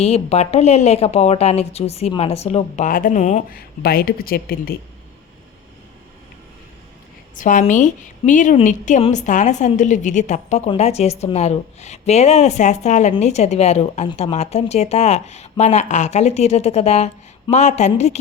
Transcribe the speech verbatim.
ఈ బట్టలు వెళ్ళలేకపోవటానికి చూసి మనసులో బాధను బయటకు చెప్పింది. స్వామి, మీరు నిత్యం స్థానసంధులు విధి తప్పకుండా చేస్తున్నారు. వేద శాస్త్రాలన్నీ చదివారు. అంత మాత్రం చేత మన ఆకలి తీరదు కదా. మా తండ్రికి